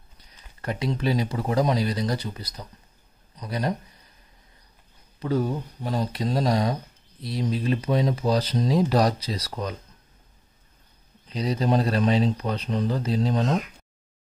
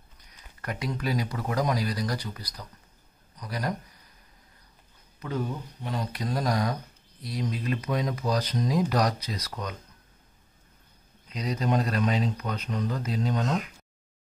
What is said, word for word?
Cutting plane ఎప్పుడు కూడా మనం ఈ విధంగా చూపిస్తాం. ఓకేనా. ఇప్పుడు మనం కిందన ఈ మిగిలిపోయిన పోర్షన్ని డార్క్ చేసుకోవాలి. ఏదైతే మనకి రిమైనింగ్ పోర్షన్ ఉందో దీన్ని మనం